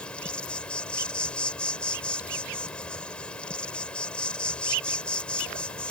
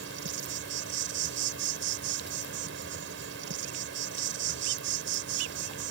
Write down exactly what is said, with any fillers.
(no speech)